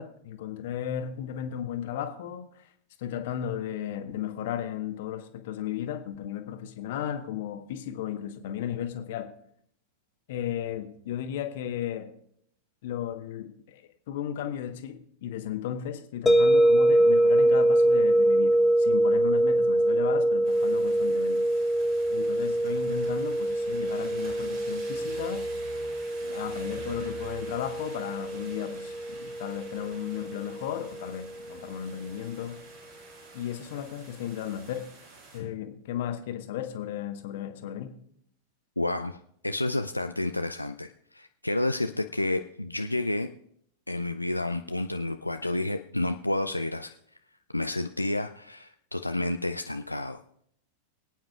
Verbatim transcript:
Encontré recientemente un buen trabajo, estoy tratando de, de mejorar en todos los aspectos de mi vida, tanto a nivel profesional como físico, incluso también a nivel social. Eh, yo diría que lo, eh, tuve un cambio de chip y desde entonces estoy tratando como de mejorar en cada paso de, de mi vida, sin ponerme unas metas demasiado elevadas, pero trabajando constantemente. Entonces estoy intentando pues, llegar a una preparación física, a aprender todo lo que puedo en el trabajo para un día pues, tal vez tener un empleo mejor, o tal vez montarme un emprendimiento. Y esas son las cosas que estoy intentando hacer. Eh, ¿Qué más quieres saber sobre, sobre, sobre mí? Wow, eso es bastante interesante. Quiero decirte que yo llegué en mi vida a un punto en el cual yo dije, no puedo seguir así. Me sentía totalmente estancado.